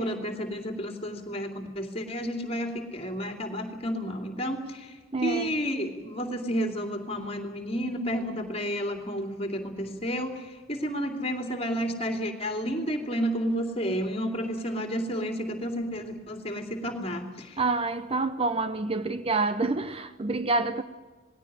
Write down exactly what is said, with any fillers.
por antecedência pelas coisas que vai acontecer, a gente vai, ficar, vai acabar ficando mal. Então, que é. você se resolva com a mãe do menino, pergunta para ela como foi que aconteceu, e semana que vem você vai lá estagiar linda e plena como você é, e uma profissional de excelência que eu tenho certeza que você vai se tornar. Ai, tá bom, amiga, obrigada. Obrigada